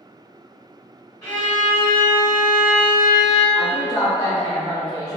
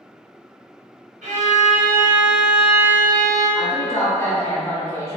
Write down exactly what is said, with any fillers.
I do adopt that hand on occasion.